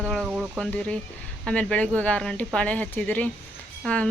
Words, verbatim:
ಅದರೊಳಗೆ ಉಳ್ಕೊಂಡ್ವಿ ರೀ. ಆಮೇಲೆ ಬೆಳಗ್ಗೆ ಹೋಗಿ ಆರು ಗಂಟೆ ಪಾಳೆ ಹಚ್ಚಿದ್ರಿ.